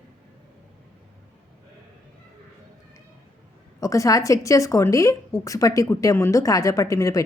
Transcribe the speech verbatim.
ఒకసారి చెక్ చేసుకోండి. ఉక్స్ పట్టి కుట్టే ముందు కాజా పట్టి మీద పెట్టి